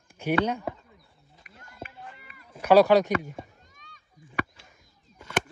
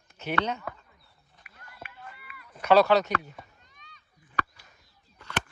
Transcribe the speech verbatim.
खेलना खड़ो खड़ो खेलिए।